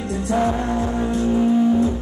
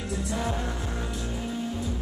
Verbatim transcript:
time